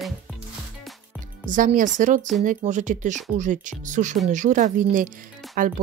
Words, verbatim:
Zamiast rodzynek możecie też użyć suszony żurawiny albo